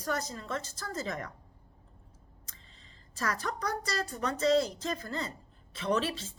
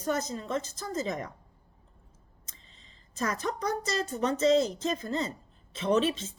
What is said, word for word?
매수하시는 걸 추천드려요. 자, 첫 번째, 두 번째 이티에프는 결이 비슷한